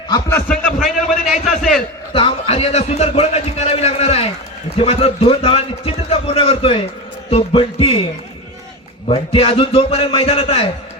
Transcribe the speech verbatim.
आपला संघ फायनल मध्ये न्यायचा असेल तर आर्यनला सुंदर गोलंदाजी करावी लागणार आहे. जे मात्र दोन धावा निश्चितरित्या पूर्ण करतोय तो बंटी. बंटी अजून जोपर्यंत मैदानात आहे